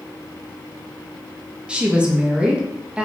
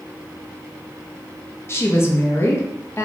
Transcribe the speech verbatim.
She was married